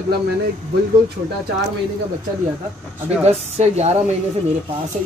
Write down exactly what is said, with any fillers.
मतलब मैंने बिल्कुल छोटा चार महीने का बच्चा लिया था। अच्छा। अभी दस से ग्यारह महीने से मेरे पास है।